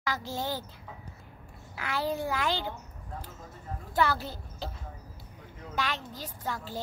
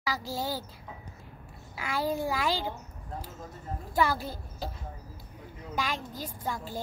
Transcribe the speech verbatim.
Chocolate. I like chocolate. Like this chocolate.